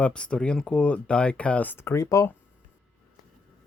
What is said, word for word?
Веб-сторінку Diecast Creepo.